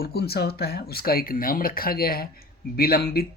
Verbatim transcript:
कौन सा होता है, उसका एक नाम रखा गया है विलंबित